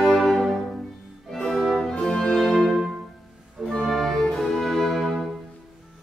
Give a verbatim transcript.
(no speech)